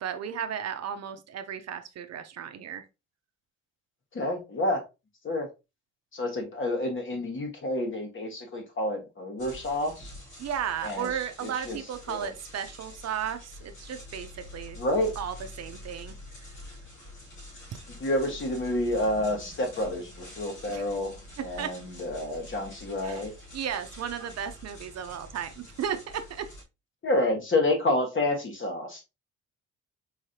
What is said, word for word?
but we have it at almost every fast food restaurant here. Okay, yeah, sure. So it's like uh, in the in the U K they basically call it burger sauce. Yeah, or it's, a lot of just, people call yeah. it special sauce. It's just basically right. all the same thing. If you ever see the movie uh, Step Brothers with Will Ferrell and uh, John C. Reilly? Yes, one of the best movies of all time. You're right. So they call it fancy sauce.